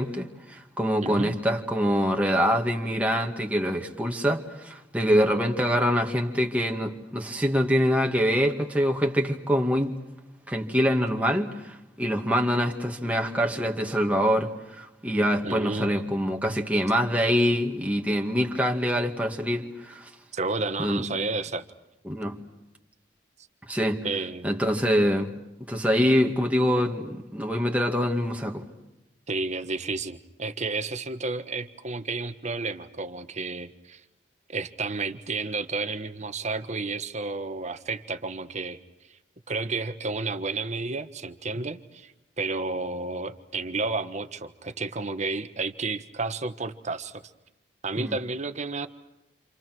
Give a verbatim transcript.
como con estas como redadas de inmigrantes que los expulsa, de que de repente agarran a gente que no, no sé si no tiene nada que ver, ¿cachai? O gente que es como muy tranquila y normal, y los mandan a estas megas cárceles de Salvador, y ya después no Mm, salen como casi que más de ahí, y tienen mil claves legales para salir. seguro, no, no Mm, sabía de esa. no. Sí, Eh, entonces, entonces ahí, como te digo, no voy a meter a todos en el mismo saco. sí, que es difícil. Es que eso siento es como que hay un problema, como que están metiendo todo en el mismo saco y eso afecta, como que creo que es una buena medida, se entiende, pero engloba mucho, ¿cachai? Como que hay, hay que ir caso por caso. A mí Mm. también lo que me